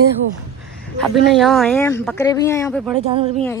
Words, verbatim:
देखो अभी ना यहाँ आए हैं, बकरे भी हैं यहाँ पे, बड़े जानवर भी हैं।